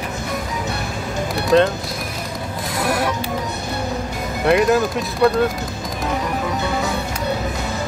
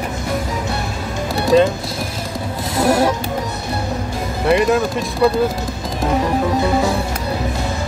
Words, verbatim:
¿Qué pedo? Ahí están los pinches cuatro de estos.